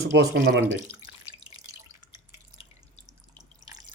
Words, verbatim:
పోసుకుందామండి.